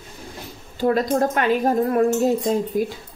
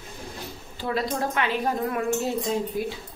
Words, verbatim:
थोडं थोडं पाणी घालून मळून घ्यायचं आहे पीठ.